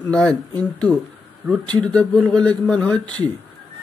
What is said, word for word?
nine into root three দুটা পূৰণ কৰিলে কিমান হয় three